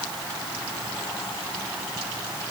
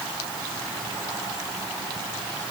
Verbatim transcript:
(no speech)